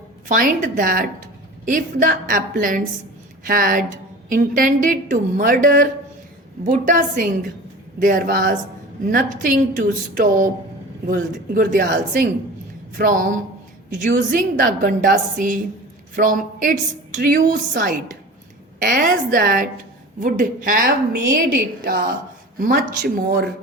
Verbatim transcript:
find that if the appellants had intended to murder Butta Singh, there was nothing to stop Gurdial Singh from using the Gandasi from its true side, as that would have made it a much more